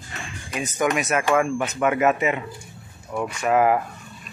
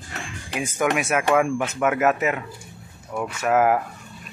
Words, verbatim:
install mi sa kuan bus bar gutter og sa